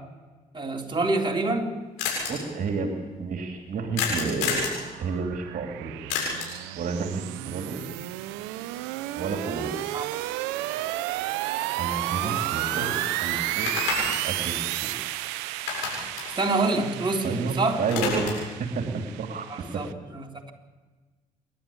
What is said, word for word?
استراليا تقريبا. بص هي مش ناحية، هي مش في أفريقيا ولا ناحية الصومال ولا في أوروبا. استنى اقول لك روسيا صح؟ ايوه بالظبط.